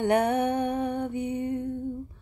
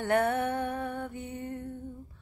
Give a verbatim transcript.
love you.